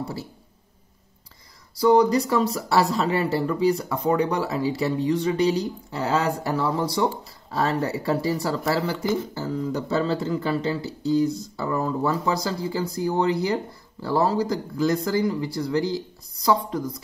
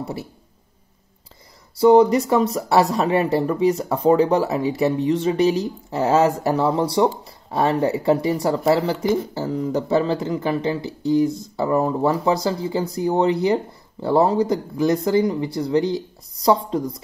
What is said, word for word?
company. So this comes as one hundred ten rupees, affordable, and it can be used daily uh, as a normal soap, and it contains our permethrin, and the permethrin content is around one percent, you can see over here, along with the glycerin, which is very soft to the skin.